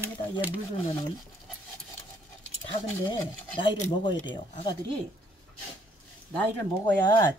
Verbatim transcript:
여기다 얘 물 주면은 다 근데 나이를 먹어야 돼요. 아가들이 나이를 먹어야